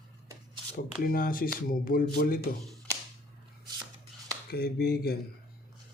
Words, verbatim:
Pag plinasis mo, bulbul ito. Kaibigan.